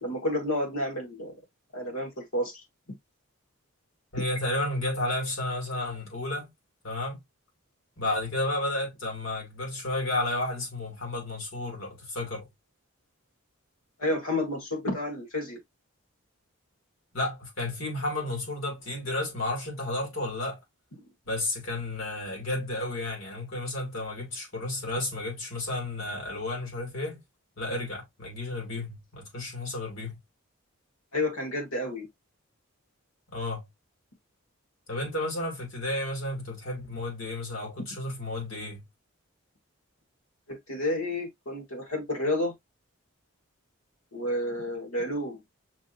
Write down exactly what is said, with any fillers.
لما كنا بنقعد نعمل قلبان في الفصل. هي تقريبا جت عليا في سنة مثلا أولى. تمام. بعد كده بقى بدأت لما كبرت شوية، جه عليا واحد اسمه محمد منصور لو تفتكره. ايوه، محمد منصور بتاع الفيزياء. لا، كان في محمد منصور ده بتدي رسم، معرفش انت حضرته ولا لا. بس كان آه، جد قوي يعني يعني ممكن مثلا انت ما جبتش كراسة رسم، ما جبتش مثلا آه، ألوان مش عارف ايه. لا ارجع، ما تجيش غير بيهم، ما تخش الحصة غير بيهم. ايوه، كان جد قوي. اه. طب انت مثلا في ابتدائي مثلا كنت بتحب مواد ايه مثلا، او كنت شاطر في مواد ايه؟ في ابتدائي كنت بحب الرياضة والعلوم.